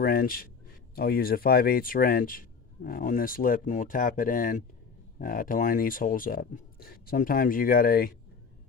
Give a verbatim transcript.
wrench. I'll use a five eighths wrench uh, on this lip, and we'll tap it in uh, to line these holes up. Sometimes you got a